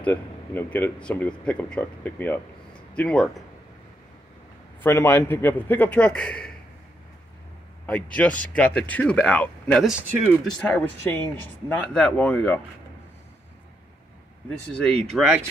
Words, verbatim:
to, you know, get somebody with a pickup truck to pick me up. Didn't work. A friend of mine picked me up with a pickup truck. I just got the tube out. Now this tube, this tire was changed not that long ago. This is a drag